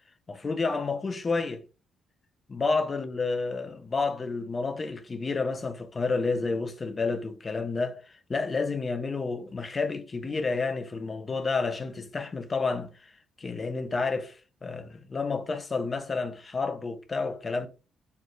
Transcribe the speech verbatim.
المفروض يعمقوه شوية. بعض ال- بعض المناطق الكبيرة مثلا في القاهرة اللي هي زي وسط البلد والكلام ده، لا لازم يعملوا مخابئ كبيرة يعني في الموضوع ده علشان تستحمل طبعا. ك- لأن أنت عارف آه، لما بتحصل مثلا حرب وبتاع والكلام